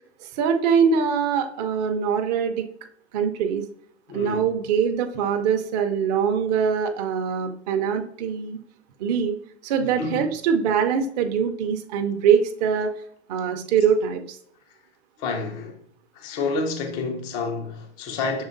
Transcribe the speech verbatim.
Certain uh, uh, Nordic countries now Mm. gave the fathers a longer uh, penalty leave, so that helps to balance the duties and breaks the uh, stereotypes. Fine. So let's take in some society